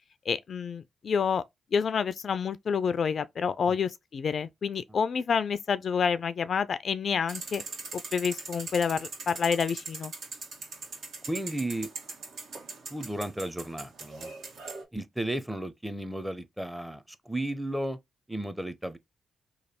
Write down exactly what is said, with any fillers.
E, mhmm, io io sono una persona molto logorroica, però Mh. odio scrivere, quindi Mh. o mi fa il messaggio vocale, una chiamata e neanche, o preferisco comunque da parl parlare da vicino. Quindi tu durante la giornata, no, il telefono lo tieni in modalità squillo, in modalità vi